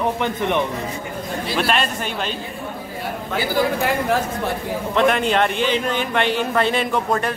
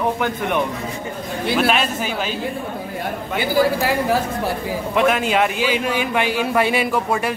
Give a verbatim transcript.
Open सुलह होगी। बताया तो सही भाई, भाई तो बताया नहीं, नाराज किस बात पे है? पता नहीं यार, ये इन इन भाई इन भाई ने इनको पोर्टल